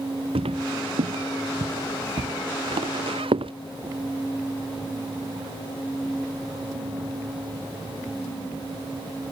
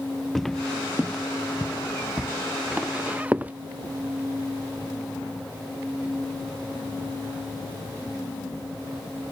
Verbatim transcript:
(no speech)